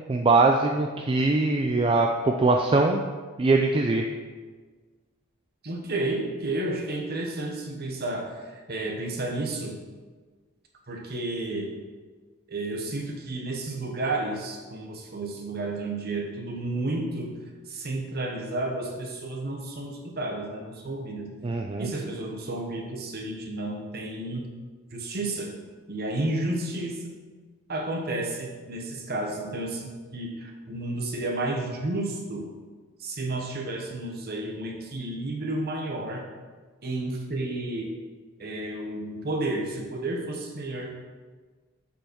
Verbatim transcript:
com base no que a população ia me dizer. Ok, ok, eu acho que é interessante sim pensar, é, pensar nisso, porque é, eu sinto que nesses lugares, como você falou, esses lugares onde é tudo muito centralizado, as pessoas não são escutadas, né? Não são ouvidas. E se Uhum. as pessoas não são ouvidas, a gente não tem justiça. E a injustiça acontece nesses casos. Então, eu sinto que o mundo seria mais justo se nós tivéssemos aí um equilíbrio maior entre é, o poder. Se o poder fosse melhor